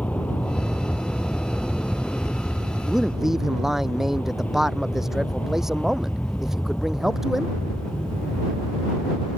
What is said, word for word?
You wouldn't leave him lying maimed at the bottom of this dreadful place a moment if you could bring help to him?